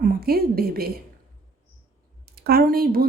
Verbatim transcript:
আমাকে দেবে। কারণ এই